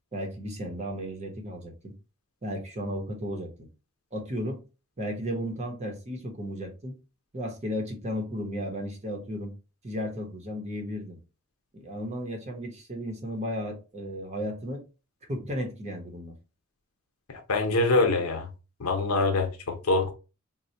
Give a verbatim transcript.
Belki bir sene daha mezuniyete kalacaktın. Belki şu an avukat olacaktın. Atıyorum. Belki de bunun tam tersi hiç okumayacaktın. Rastgele açıktan okurum ya ben işte atıyorum ticaret okuyacağım diyebilirdin. Alınan yaşam geçişleri insanı bayağı e, hayatını kökten etkileyen durumlar. Ya bence de öyle ya. Vallahi öyle. Çok doğru.